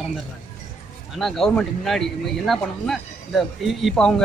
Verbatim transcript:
மறந்துடுறாங்க. ஆனால் கவர்மெண்ட் முன்னாடி என்ன பண்ணணும்னா இந்த இப்போ அவங்க